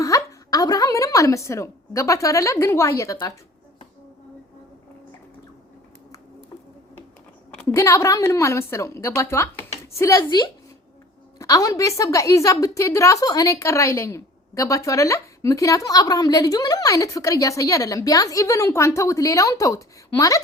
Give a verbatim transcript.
መሃል አብርሃም ምንም አልመሰለውም ገባችሁ አይደለ ግን ውሃ እየጠጣችሁ ግን አብርሃም ምንም አልመሰለውም ገባችሁ ስለዚህ አሁን ቤተሰብ ጋር ይዛ ብትሄድ ራሱ እኔ ቀራ አይለኝም ገባችሁ አይደለ ምክንያቱም አብርሃም ለልጁ ምንም አይነት ፍቅር እያሳየ አይደለም ቢያንስ ኢቭን እንኳን ተውት ሌላውን ተውት ማለት